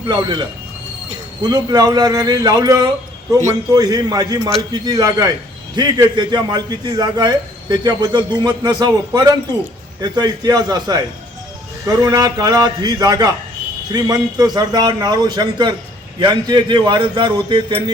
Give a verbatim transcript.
लावलेला कुलूप लावणाऱ्याने लावलं. तो म्हणतो ही माझी मालकीची जागा आहे. ठीक आहे, त्याच्या मालकीची जागा आहे, त्याच्याबद्दल दुमत नसावं. परंतु त्याचा इतिहास असा आहे, करोना काळात ही जागा श्रीमंत सरदार नारो शंकर यांचे जे वारसदार होते त्यांनी